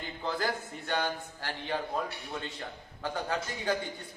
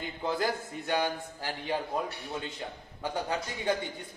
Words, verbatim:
It causes seasons and year called revolution. मतलब धरती की गति जिस